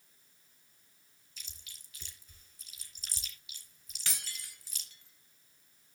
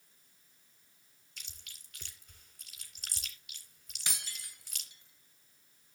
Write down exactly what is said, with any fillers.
(no speech)